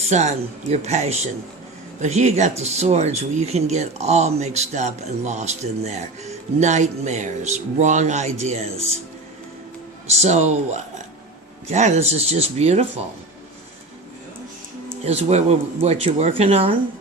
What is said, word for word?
Son, your passion. But here you got the swords where you can get all mixed up and lost in there. Nightmares, wrong ideas. So, God, this is just beautiful. Here's what, we're, what you're working on.